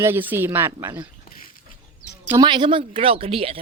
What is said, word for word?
เหลืออยู่สี่หมัดบาทนะทำไมคือมันกระโดดกระเดี่ย